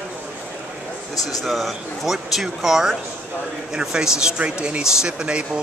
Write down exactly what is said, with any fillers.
This is the VoIP two card. Interfaces straight to any S I P-enabled